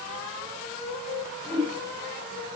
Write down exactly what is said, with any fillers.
(no speech)